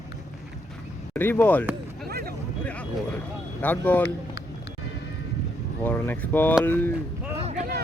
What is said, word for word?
Three ball. Four. Dot ball. For next ball.